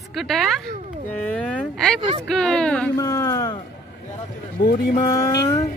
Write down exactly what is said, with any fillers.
Kuda? Eh, ay Pusku. Burima. Burima.